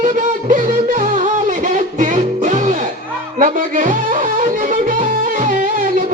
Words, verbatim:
ನಮಗೆ